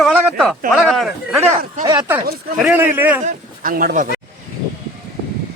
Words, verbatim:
ಒಳಗತ್ತು ಒಳಗತ್ತು ready Haryana ಇಲ್ಲಿ ಹಂಗ್ ಮಾಡ್ಬಾರ್ದು.